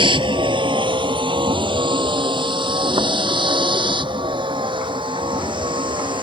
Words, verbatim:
(no speech)